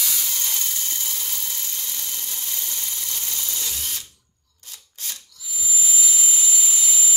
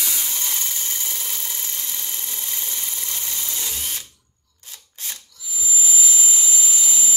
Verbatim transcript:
(no speech)